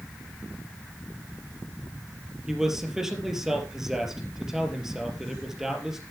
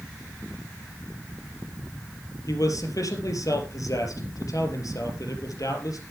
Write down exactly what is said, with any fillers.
He was sufficiently self-possessed to tell himself that it was doubtless